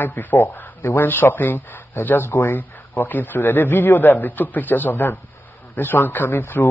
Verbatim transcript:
night before. They went shopping. They're just going, walking through there. They videoed them. They took pictures of them. This one coming through.